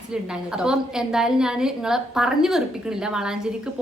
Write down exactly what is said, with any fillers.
അപ്പം എന്തായാലും ഞാൻ നിങ്ങളെ പറഞ്ഞു വെറുപ്പിക്കണില്ല. വളാഞ്ചേരിക്ക്